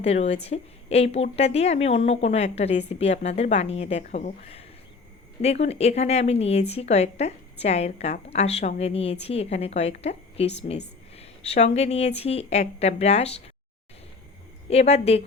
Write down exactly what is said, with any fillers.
রয়েছে। এই পুরটা দিয়ে আমি অন্য কোনো একটা রেসিপি আপনাদের বানিয়ে দেখাবো। দেখুন এখানে আমি নিয়েছি কয়েকটা চায়ের কাপ, আর সঙ্গে নিয়েছি এখানে কয়েকটা কিশমিশ, সঙ্গে নিয়েছি একটা ব্রাশ। এবার দেখুন